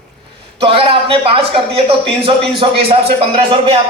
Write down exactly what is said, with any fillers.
तो अगर आपने पांच कर दिए तो तीन सौ तीन सौ के हिसाब से पंद्रह सौ रुपये